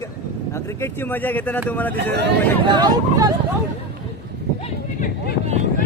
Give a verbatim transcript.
क्रिकेटची मजा घेताना तुम्हाला दिसेल.